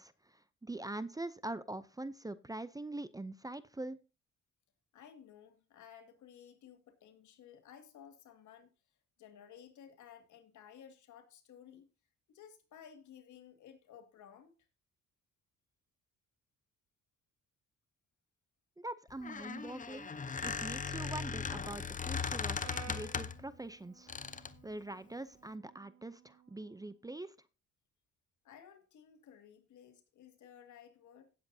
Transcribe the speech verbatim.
The answers are often surprisingly insightful. I know, and the creative potential. I saw someone generated an entire short story just by giving it a prompt. That's a mind boggling. It makes you wonder about the future of creative professions. Will writers and the artists be replaced? I don't think replaced is the right word.